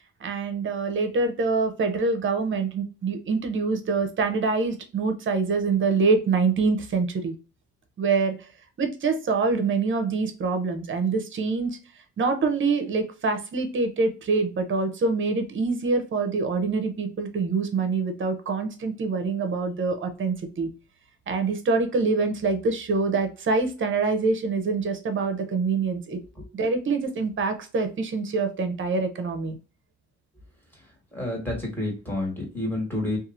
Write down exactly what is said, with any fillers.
And uh, later, the federal government in- introduced the standardized note sizes in the late nineteenth century, where which just solved many of these problems. And this change not only like facilitated trade but also made it easier for the ordinary people to use money without constantly worrying about the authenticity. And historical events like this show that size standardization isn't just about the convenience, it directly just impacts the efficiency of the entire economy. Uh, that's a great point. Even today,